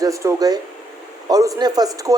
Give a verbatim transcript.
adjust हो गए और उसने फर्स्ट को